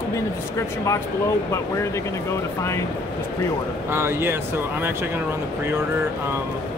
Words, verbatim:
Will be in the description box below, but where are they going to go to find this pre-order? Uh, yeah, so I'm actually going to run the pre-order. Um,